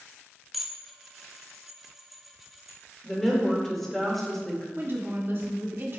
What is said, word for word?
The men worked as fast as they could. I'm going to go and listen to the H